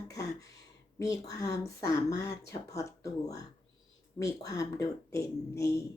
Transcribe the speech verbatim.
ค่ะมีความสามารถเฉพาะตัวมีความโดดเด่นใน